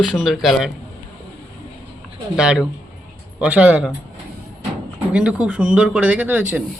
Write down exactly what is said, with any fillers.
সুন্দর কালার, দারুণ, অসাধারণ। কিন্তু খুব সুন্দর করে দেখে তো পেয়েছেন।